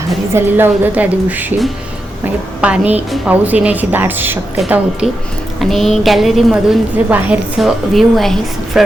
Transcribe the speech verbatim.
भारी झालेलं होतं त्या दिवशी, म्हणजे पाणी पाऊस येण्याची दाट शक्यता होती. आणि गॅलरीमधून जे बाहेरचं व्ह्यू आहे फ्रंट